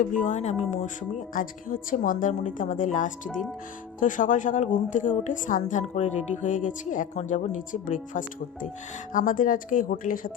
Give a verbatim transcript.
Everyone, আমি মৌসুমি। আজকে হচ্ছে মন্দারমণিতে আমাদের লাস্ট দিন। তো সকাল সকাল ঘুম থেকে উঠে স্নান ধান করে রেডি হয়ে গেছি। এখন যাব নিচে ব্রেকফাস্ট করতে। আমাদের আজকে এই হোটেলের সাথে